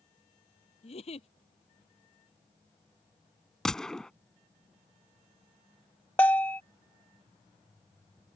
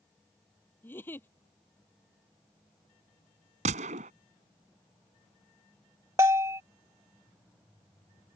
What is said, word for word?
(no speech)